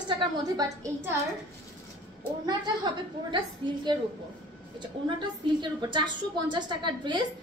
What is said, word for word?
টাকার মধ্যে, বাট এইটার ওড়নাটা হবে পুরোটা সিল্কের উপর। এটা ওড়নাটা সিল্কের উপর, চারশো পঞ্চাশ টাকার ড্রেস।